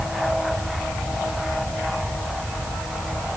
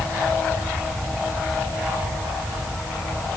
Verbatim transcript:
(no speech)